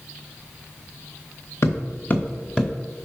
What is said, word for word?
(no speech)